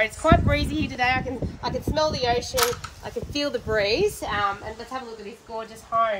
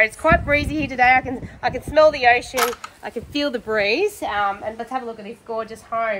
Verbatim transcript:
It's quite breezy here today. I can I can smell the ocean. I can feel the breeze. Um, and let's have a look at this gorgeous home.